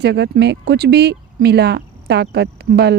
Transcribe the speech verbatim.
जगत में कुछ भी मिला, ताकत, बल,